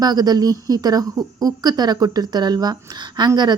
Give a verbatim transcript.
ಭಾಗದಲ್ಲಿ ಈ ಥರ ಉಕ್ಕು ಥರ ಕೊಟ್ಟಿರ್ತಾರಲ್ವ, ಹ್ಯಾಂಗರ್